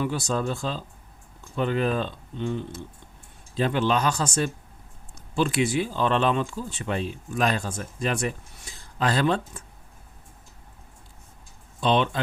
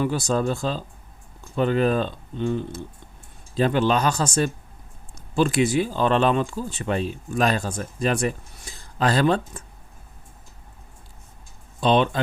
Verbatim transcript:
को साबिक़ा पर यहाँ पे लाहिक़ा से पुर कीजिए और अलामत को छिपाइए। लाहिक़ा से जैसे अहमद और